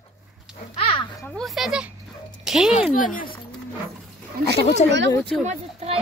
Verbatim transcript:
אה, עכשיו הוא עושה את זה? כן. אתה רוצה לדבר יותר?